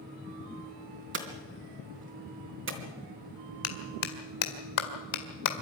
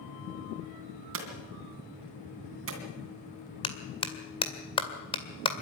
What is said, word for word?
(no speech)